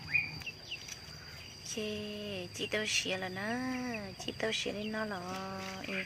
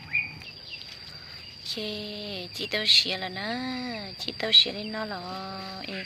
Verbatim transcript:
โอเคจีเต้าเชียแล้วนะจีเต้าเชียนี่น่าหรอ